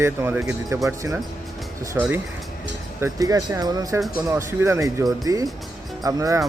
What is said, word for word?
তোমাদেরকে দিতে পারছি না, তো সরি। তো ঠিক আছে, আমি বললাম স্যার কোনো অসুবিধা নেই, যদি আপনারা